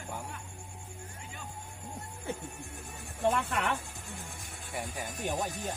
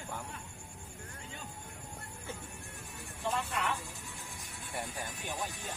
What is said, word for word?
ปั๊มระวังขาแผนแผนเสียวไอ้เหี้ย